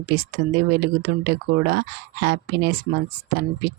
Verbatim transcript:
అనిపిస్తుంది. వెలుగుతుంటే కూడా హ్యాపీనెస్ మస్త్ అనిపి